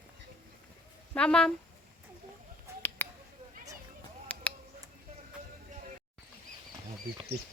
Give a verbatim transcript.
মামাম